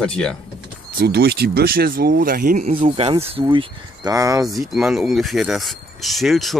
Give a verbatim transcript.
hier? So durch die Büsche, so da hinten so ganz durch, da sieht man ungefähr das Schild schon.